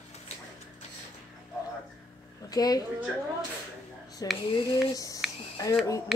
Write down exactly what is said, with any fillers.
Okay, so here it is. I don't